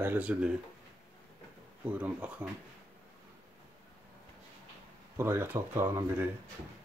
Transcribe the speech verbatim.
Dəhlizidir. Buyurun baxın. Bura yatak otağının biri.